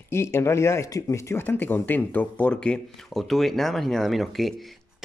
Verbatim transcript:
Y en realidad estoy, me estoy bastante contento porque obtuve nada más ni nada menos que